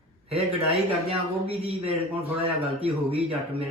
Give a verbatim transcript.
ਫਿਰ ਗਡਾਈ ਕਰਦਿਆਂ ਗੋਭੀ ਦੀ ਮੇਰੇ ਕੋਲ ਥੋੜਾ ਜਿਹਾ ਗਲਤੀ ਹੋ ਗਈ, ਜੱਟ ਮੇਰੇ